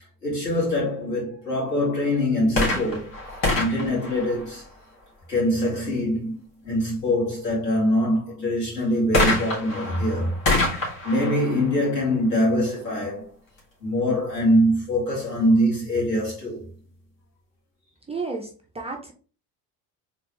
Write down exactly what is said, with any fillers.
It shows that with proper training and support, Indian athletics can succeed in sports that are not traditionally very popular here. Maybe India can diversify more and focus on these areas too. Yes, that's